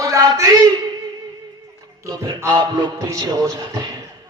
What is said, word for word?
हो जाती तो फिर आप लोग पीछे हो जाते हैं।